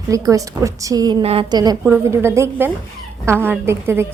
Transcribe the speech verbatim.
request করছি না টেনে পুরো ভিডিওটা দেখবেন আর দেখতে দেখতে